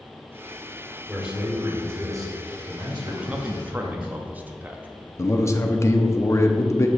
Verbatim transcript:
Where slavery exists, the master is nothing but threatening smugglers to the pack. Then let us have a game of lariat with the bait.